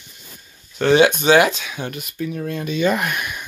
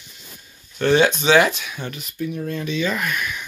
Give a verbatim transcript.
So that's that. I'll just spin you around here.